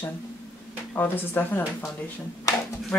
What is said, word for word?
Oh, this is definitely foundation.